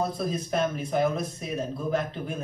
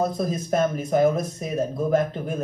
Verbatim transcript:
Also his family. So I always say that go back to village.